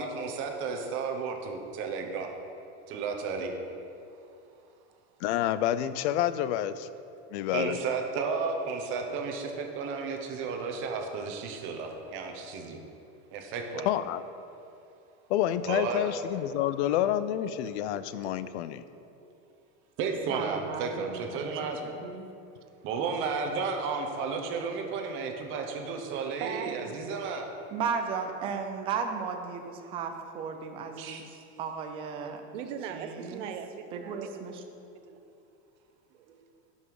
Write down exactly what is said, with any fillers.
خمسصد تا استار برد تو تلگرام تو لاتاری. نه بعد این چقدر باید میبره؟ پانصد تا پانصد تا میشه فکر کنم یه چیزی اولش هفتاد و شش دلار یا همچین چیزی. فکر کنم بابا این تای تایش دیگه هزار دلار هم نمیشه دیگه هرچی ماین کنی. فکر کنم فکر کنم چطوری مرد بابا مرجان آنفالو چرا میکنیم؟ ای تو بچه دو ساله ای عزیز من. مرجان انقدر ما دیروز حرف خوردیم از این آقای میدونم اسمش نیاد بگو اسمش